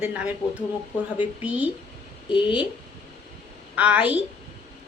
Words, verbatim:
নামের প্রথম অক্ষর হবে পি, এ, আই,